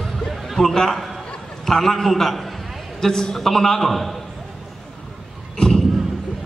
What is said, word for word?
खुंटा थाना खुंटा जे तम ना कौन